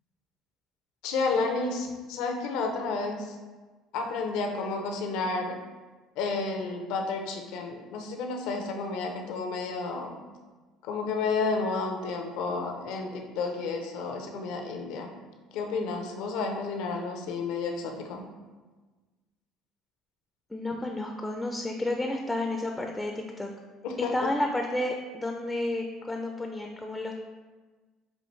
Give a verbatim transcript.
Che, Alanis, ¿sabes que la otra vez aprendí a cómo cocinar el butter chicken? No sé si conoces esta comida que estuvo medio, como que medio de moda un tiempo en TikTok y eso, esa comida india. ¿Qué opinas? ¿Vos sabés cocinar algo así medio exótico? No conozco, no sé, creo que no estaba en esa parte de TikTok. Estaba en la parte donde cuando ponían como los